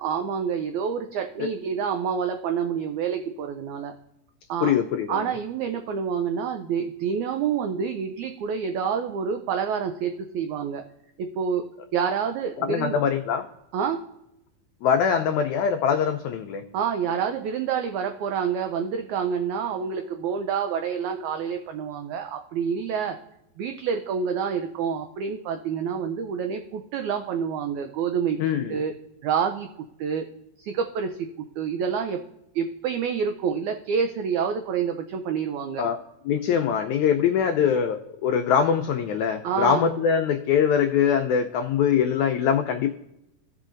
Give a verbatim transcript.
ஆமாங்க. ஏதோ ஒரு சட்னி, இட்லி தான் அம்மாவால பண்ண முடியும் வேலைக்கு போறதுனால. ஆ புரியுது, ஆனா புரியுதுங்க. இவங்க என்ன பண்ணுவாங்கன்னா, தி தினமும் வந்து இட்லி கூட ஏதாவது ஒரு பலகாரம் சேர்த்து செய்வாங்க. இப்போ யாராவது வடை விருந் அந்த மாரிங்களா? ஆ? வடை அந்த மாரியா? இல்ல பலகாரம் சொன்னீங்களே? ஆ யாராவது விருந்தாளி வரப்போறாங்க, வந்திருக்காங்கன்னா, அவங்களுக்கு போண்டா, வடையெல்லாம் காலையிலே பண்ணுவாங்க. அப்படி இல்ல, வீட்ல இருக்கவங்க தான் இருக்கோம் அப்படின்னு பார்த்தீங்கன்னா வந்து, உடனே புட்டுலாம் பண்ணுவாங்க. கோதுமை புட்டு, ம். ராகி புட்டு, சிகப்பரிசி புட்டு இதெல்லாம் எப் எப்பயுமே இருக்கும். இல்ல கேசரியாவது குறைந்தபட்சம் பண்ணிருவாங்க. ஆ நிச்சயமா. நீங்க எப்படியுமே அது ஒரு கிராமம் சொன்னீங்கல்ல. ஆ. கிராமத்துல அந்த கேழ்வரகு, அந்த கம்பு, எள்ளுலாம் இல்லாம கண்டிப்